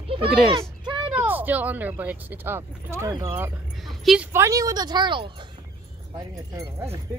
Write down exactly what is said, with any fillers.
Look at this. Turtle. It's still under, but it's it's up. It's, it's gonna go up. He's fighting with a turtle. Fighting a turtle. That's a big